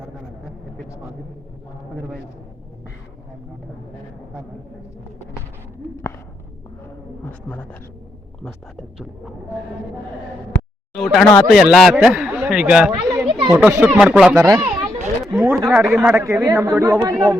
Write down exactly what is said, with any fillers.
if it's possible. Otherwise, I'm not. मस्त ಮಾಡತಾರ ಮಸ್ತ್ ಆತ ಆಕ್ಚುಲಿ. ಊಟನೂ ಆತು ಎಲ್ಲ ಆತ. ಈಗ ಫೋಟೋ ಶೂಟ್ ಮಾಡ್ಕೊಳತಾರ. ಮೂರು ದಿನ ಅಡುಗೆ ಮಾಡಕ್ಕೇವಿ. ನಮ್ಮ ಜೋಡಿ ಒಬ್ಬ